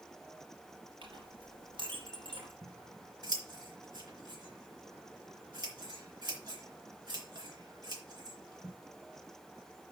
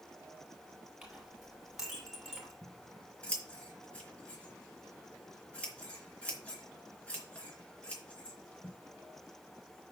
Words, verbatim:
(no speech)